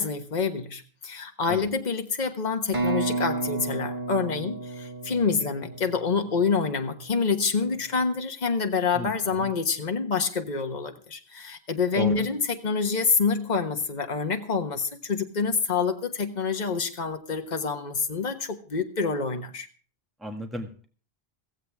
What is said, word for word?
zayıflayabilir. Ailede birlikte yapılan teknolojik aktiviteler, örneğin film izlemek ya da onu oyun oynamak hem iletişimi güçlendirir hem de beraber zaman geçirmenin başka bir yolu olabilir. Doğru. Ebeveynlerin teknolojiye sınır koyması ve örnek olması çocukların sağlıklı teknoloji alışkanlıkları kazanmasında çok büyük bir rol oynar. Anladım.